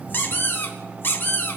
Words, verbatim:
(no speech)